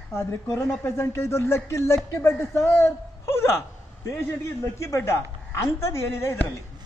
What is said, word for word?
ಆದ್ರೆ corona patient ಇದು lucky lucky bed sir. ಹೌದಾ? ಪೇಷಂಟ್ಗೆ ಲಕ್ಕಿ ಬೆಡ್ ಅಂತದ್ದು ಏನಿದೆ ಇದರಲ್ಲಿ?